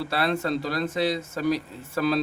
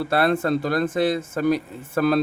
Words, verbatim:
भुगतान संतुलन से संबंधित